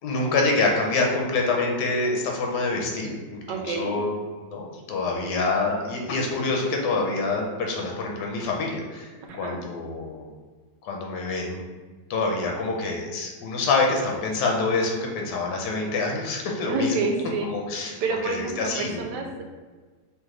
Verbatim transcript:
Nunca llegué a cambiar completamente esta forma de vestir, Okey. incluso, no, todavía y y es curioso que todavía personas, por ejemplo, en mi familia, Ajá. cuando cuando me ven, todavía como que s uno sabe que están pensando eso que pensaban hace veinte años, lo mismo, Okey, sí. como: Pero, "¿Por por qué se viste ejemplo, así?", ¿no? personas